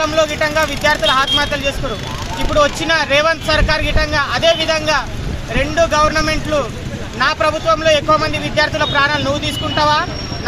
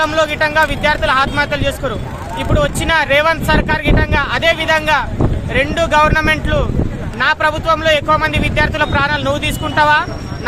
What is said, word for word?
గిటంగా విద్యార్థులు ఆత్మహత్యలు చేసుకోరు. ఇప్పుడు వచ్చిన రేవంత్ సర్కార్ గిటంగా అదే విధంగా రెండు గవర్నమెంట్లు నా ప్రభుత్వంలో ఎక్కువ మంది విద్యార్థుల ప్రాణాలు నువ్వు తీసుకుంటావా,